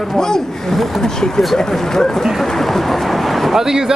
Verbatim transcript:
I think it was